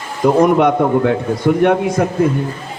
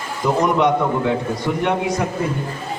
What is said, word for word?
तो उन बातों को बैठ कर सुलझा भी सकते हैं।